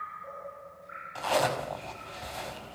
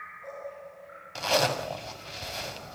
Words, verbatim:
(no speech)